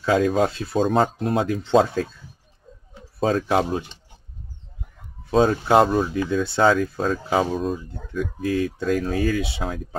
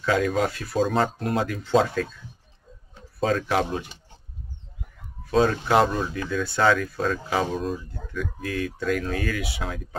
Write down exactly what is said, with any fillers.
care va fi format numai din foarfec, fără cabluri. Fără cabluri de dresare, fără cabluri de, de trăinuire și așa mai departe.